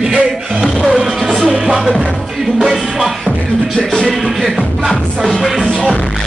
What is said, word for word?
behave. The world is consumed by the death of evil ways. That's why niggas project shit, forget. Block the such ways. It's all